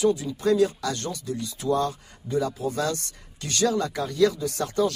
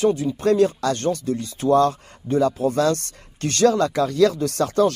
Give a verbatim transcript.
d'une première agence de l'histoire de la province qui gère la carrière de certains